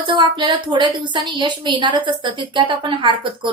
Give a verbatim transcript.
जो आपल्याला थोड्या दिवसांनी यश मिळणारच असतं तितक्यात आपण हार पत्करू